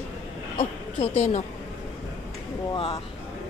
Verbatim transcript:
お、競艇の。うわ